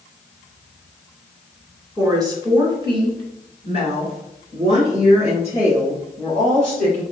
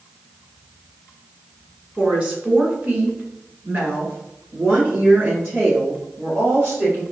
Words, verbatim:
For his four feet, mouth, one ear and tail were all sticking